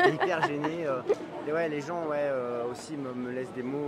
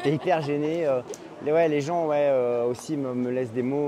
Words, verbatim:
hyper gêné. Euh, ouais, les gens ouais, euh, aussi me, me laissent des mots.